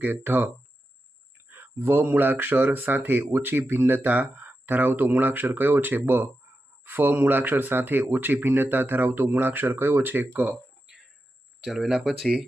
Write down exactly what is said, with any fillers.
કે ધ વ મૂળાક્ષર સાથે ઓછી ભિન્નતા ધરાવતો મૂળાક્ષર કયો છે? બ. ફ મૂળાક્ષર સાથે ઓછી ભિન્નતા ધરાવતો મૂળાક્ષર કયો છે? ક. ચાલો એના પછી